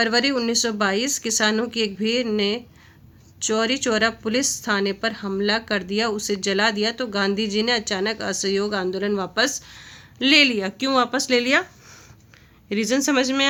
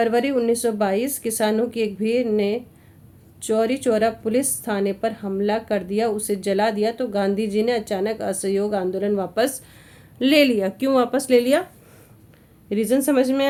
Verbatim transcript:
फरवरी उन्नीस सौ बाईस किसानों की एक भीड़ ने चौरी चौरा पुलिस थाने पर हमला कर दिया, उसे जला दिया, तो गांधी जी ने अचानक असहयोग आंदोलन वापस ले लिया। क्यों वापस ले लिया? रीज़न समझ में